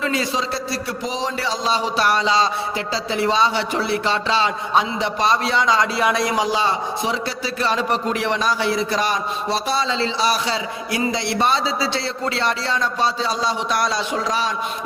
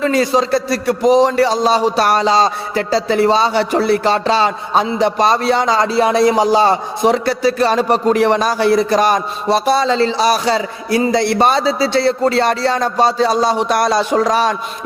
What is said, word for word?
நீ சொர்க்கத்துக்கு போவண்டு அல்லாஹு தஆலா திட்ட தெளிவாக சொல்லி காட்டான். அந்த பாவியான அடியானையும் அல்லாஹ் சொர்க்கத்துக்கு அனுப்பக்கூடியவனாக இருக்கிறான். வகால லில் ஆகர், இந்த இபாதத்து செய்யக்கூடிய அடியான பார்த்து அல்லாஹு தஆலா சொல்றான்,